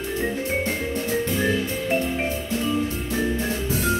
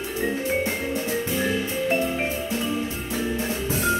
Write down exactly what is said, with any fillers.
(no speech)